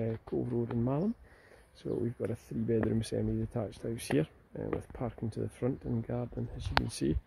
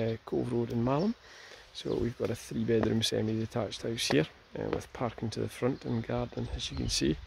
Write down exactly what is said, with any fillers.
uh, Cove Road in Malham. So we've got a three bedroom semi-detached house here uh, with parking to the front and garden, as you can see.